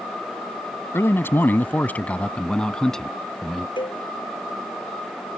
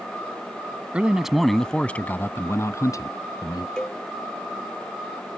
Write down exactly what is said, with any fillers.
Early next morning, the forester got up and went out hunting.